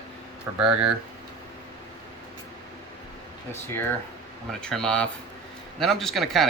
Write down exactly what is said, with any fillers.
for burger. This here, I'm gonna trim off. And then I'm just gonna kind